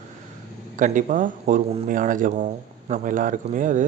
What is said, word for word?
கண்டிப்பாக ஒரு உண்மையான ஜெபம் நம்ம எல்லாருக்குமே அது